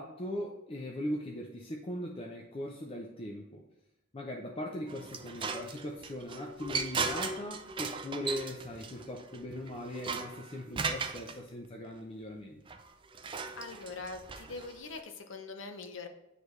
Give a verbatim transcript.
E volevo chiederti, secondo te nel corso del tempo, magari da parte di questo comunità, la situazione è un attimo migliorata oppure, sai, purtroppo bene o male è rimasta sempre la stessa senza grandi miglioramenti? Allora, ti devo dire che secondo me è migliorata